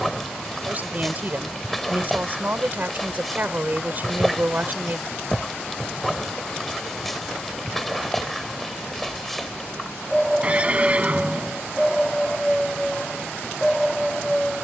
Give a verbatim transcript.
This is the Antietam, and he saw small detachments of cavalry which he knew were watching the